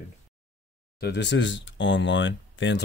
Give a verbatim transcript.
So this is online. Fans